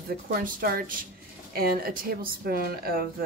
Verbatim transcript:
the cornstarch and a tablespoon of the